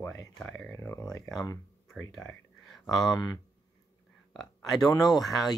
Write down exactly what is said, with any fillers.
way tired. Like, I'm pretty tired. Um, I don't know how